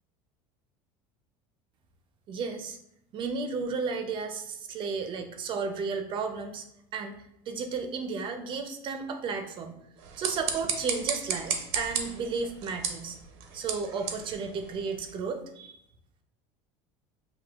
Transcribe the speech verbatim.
Yes, many rural ideas slay, like solve real problems, and Digital India gives them a platform. So support changes life, and belief matters. So opportunity creates growth.